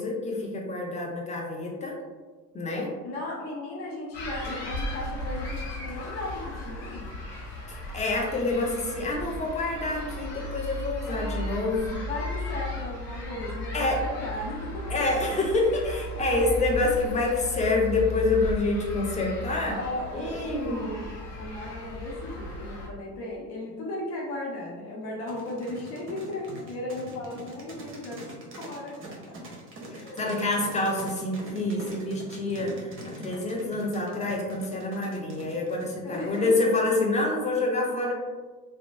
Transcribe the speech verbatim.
que fica guardado na gaveta, né? Não, menina, a gente guarda dentro da caixa coisa que a gente não guarda. É aquele negócio assim, ah, não vou guardar aqui, depois eu vou usar de novo. Vai que serve alguma coisa. É, é, é esse negócio que vai que serve, depois eu vou a gente consertar. E... eu falei pra ele, ele tudo ele quer guardar, né? O guarda-roupa dele cheio de tranqueira, eu falo, sabe aquelas calças assim que se vestia há trezentos anos atrás, quando você era magrinha, e agora você tá gorda, e você fala assim, não, não vou jogar fora